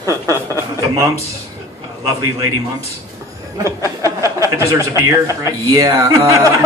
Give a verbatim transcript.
Uh, the mumps, uh, lovely lady mumps. That deserves a beer, right? Yeah. Uh,